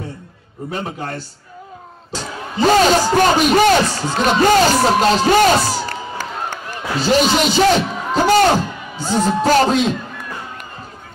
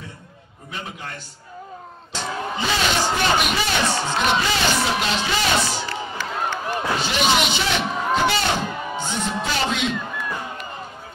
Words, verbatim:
Remember, guys. Yes, Bobby, yes! He's gonna yes! Up, guys, yes! J J J, come on! This is Bobby.